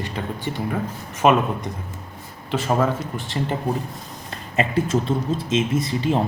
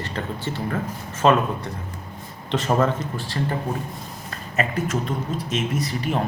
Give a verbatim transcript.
চেষ্টা করছি, তোমরা ফলো করতে থাকো। তো সবার আগে কোশ্চেনটা পড়ি। একটি চতুর্ভুজ এ বি সি ডি